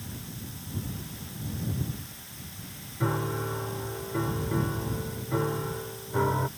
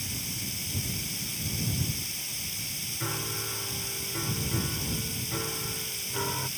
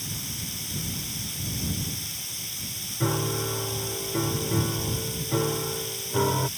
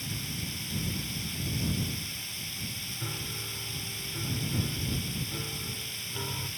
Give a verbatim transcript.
(no speech)